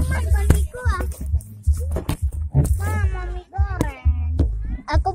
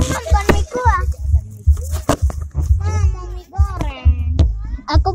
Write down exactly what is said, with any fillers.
Bukan mie gua. Nah, mau mie goreng. Aku